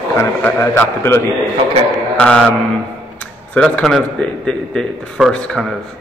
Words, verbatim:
kind of adaptability. Okay. Um, so that's kind of the, the, the first kind of